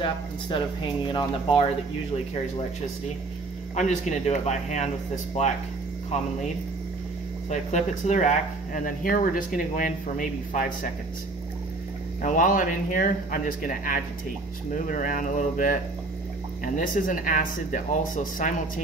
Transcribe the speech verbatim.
step instead of hanging it on the bar that usually carries electricity. I'm just going to do it by hand with this black common lead. So I clip it to the rack, and then here we're just going to go in for maybe five seconds. Now while I'm in here, I'm just going to agitate, just move it around a little bit. And this is an acid that also simultaneously